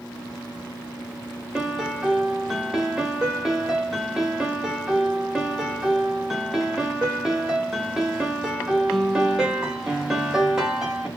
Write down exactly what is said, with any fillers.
(no speech)